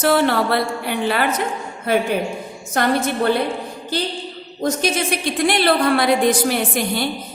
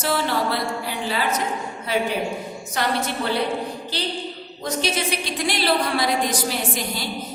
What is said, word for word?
So noble and large hearted. Swami ji बोले कि उसके जैसे कितने लोग हमारे देश में ऐसे हैं